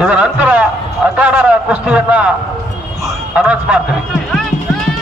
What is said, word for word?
ಇದರ ನಂತರ ಅಖಾಡರ ಕುಸ್ತಿಯನ್ನ ಅನೌನ್ಸ್ ಮಾಡ್ತೀವಿ.